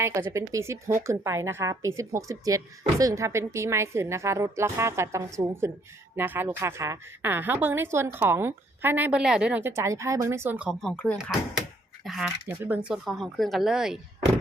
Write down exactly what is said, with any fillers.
ก็จะเป็นปีสิบหกขึ้นไปนะคะปีสิบหก สิบเจ็ดซึ่งถ้าเป็นปีใหม่ขึ้นนะคะลดราคาก็ต้องสูงขึ้นนะคะลูกค้าคะอ่าเฮาเบิ่งในส่วนของภายในเบิ่งแล้วเดี๋ยวน้องจะจ่ายให้เบิ่งในส่วนของห้องเครื่องค่ะนะคะเดี๋ยวไปเบิ่งส่วนของห้องเครื่องกันเลย